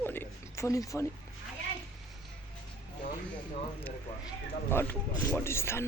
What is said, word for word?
funny, funny, funny. What? What is that?